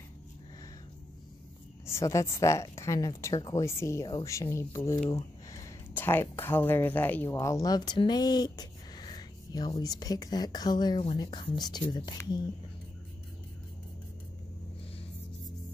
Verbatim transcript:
So that's that kind of turquoisey, oceany blue type color that you all love to make. You always pick that color when it comes to the paint.